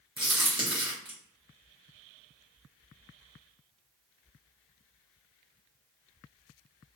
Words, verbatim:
(no speech)